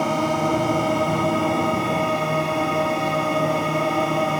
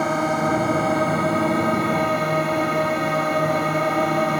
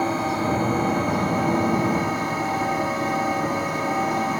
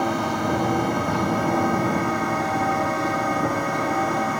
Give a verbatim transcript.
(no speech)